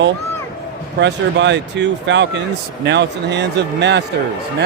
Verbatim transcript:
Pressure by two Falcons. Now it's in the hands of Masters.